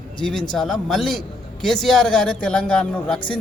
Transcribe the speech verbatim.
జీవించాలా. మళ్ళీ కేసీఆర్ గారే తెలంగాణను రక్షించి